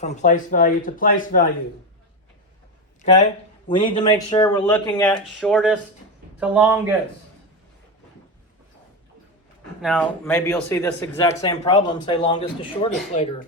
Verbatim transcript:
from place value to place value. Okay? We need to make sure we're looking at shortest to longest. Now, maybe you'll see this exact same problem, say longest to shortest later.